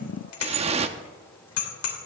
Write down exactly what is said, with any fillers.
(no speech)